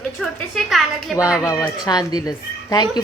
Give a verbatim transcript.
छोटेसे कानातले. वा वा वा छान दिलंस. थँक्यू.